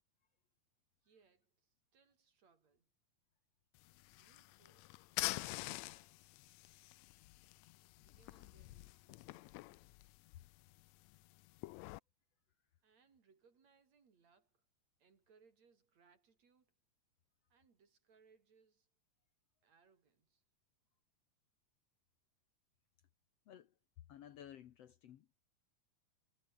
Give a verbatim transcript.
yet still struggle. You think beyond their limits. And recognizing luck encourages gratitude and discourages arrogance. Well, another interesting